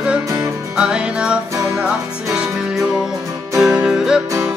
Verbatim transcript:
Einer von achtzig Millionen.